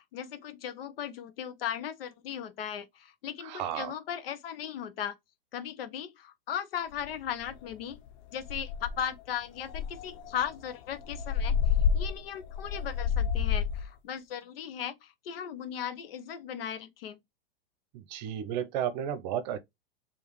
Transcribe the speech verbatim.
जैसे कुछ जगहों पर जूते उतारना ज़रूरी होता है, लेकिन कुछ हाँ, जगहों पर ऐसा नहीं होता। कभी-कभी असाधारण हालात में भी, जैसे आपातकाल या फिर किसी खास ज़रूरत के समय, ये नियम थोड़े बदल सकते हैं। बस ज़रूरी है कि हम बुनियादी इज़्ज़त बनाए रखें। जी, मुझे लगता है आपने ना बहुत